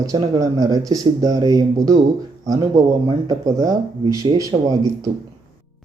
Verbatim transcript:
ವಚನಗಳನ್ನು ರಚಿಸಿದ್ದಾರೆ ಎಂಬುದು ಅನುಭವ ಮಂಟಪದ ವಿಶೇಷವಾಗಿತ್ತು.